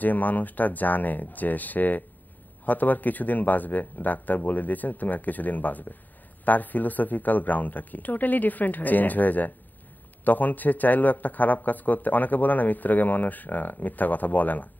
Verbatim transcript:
যে মানুষটা জানে যে সে হয়তোবার কিছুদিন বাঁচবে, ডাক্তার বলে দিয়েছেন তুমি আর কিছুদিন বাঁচবে, তার ফিলোসফিক্যাল গ্রাউন্ডটা কি টোটালি ডিফারেন্ট হয়ে যায়, চেঞ্জ হয়ে যায়। তখন সে চাইলেও একটা খারাপ কাজ করতে, অনেকে বলে না মৃত্যুর আগে মানুষ মিথ্যা কথা বলে না,